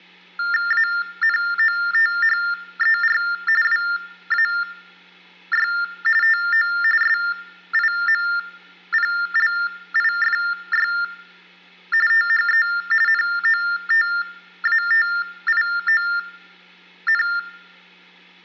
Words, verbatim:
(no speech)